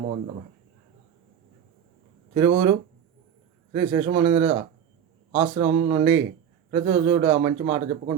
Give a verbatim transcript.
నమో నమః. తిరువూరు శ్రీ శేషమనేంద్ర ఆశ్రమం నుండి ప్రతిరోజు మంచి మాట చెప్పుకుంటూ